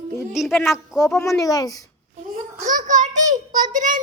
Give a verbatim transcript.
దీనిపై నాకు కోపం ఉంది గైస్.